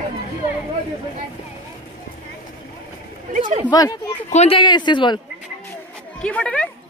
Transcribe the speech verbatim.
বল কোন জায়গায় এসেছিস বল কি পড়বে